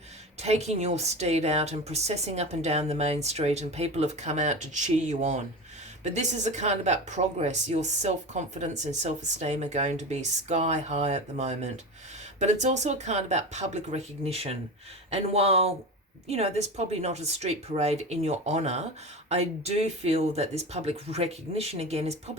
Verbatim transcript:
taking your steed out and processing up and down the main street, and people have come out to cheer you on. But this is a kind about progress. Your self-confidence and self-esteem are going to be sky high at the moment. But it's also a kind about public recognition. And while, you know, there's probably not a street parade in your honour, I do feel that this public recognition again is probably